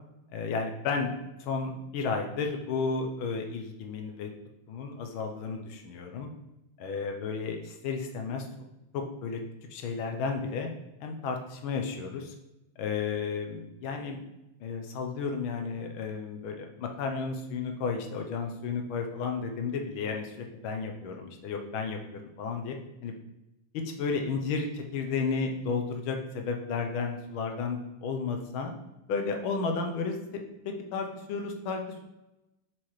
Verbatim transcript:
Eee, yani, ben son bir aydır bu, eee, ilgimin ve tutkumun azaldığını düşünüyorum. Eee, böyle, ister istemez çok çok, böyle, küçük şeylerden bile hem tartışma yaşıyoruz. Emm, yani, eee, sallıyorum, yani, eee, böyle, "Makarnanın suyunu koy, işte, ocağın suyunu koy." falan dediğimde bile, yani, sürekli ben yapıyorum, işte, yok ben yapıyorum falan diye, hani, hiç böyle incir çekirdeğini dolduracak sebeplerden, sulardan olmasa, böyle, olmadan, böyle, sürekli tartışıyoruz, tartış